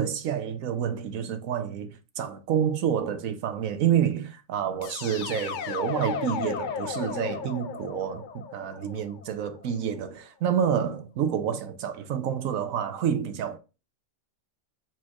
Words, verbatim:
下一个问题就是关于找工作的这方面，因为啊、呃，我是在国外毕业的，不是在英国啊、呃、里面这个毕业的。那么，如果我想找一份工作的话，会比较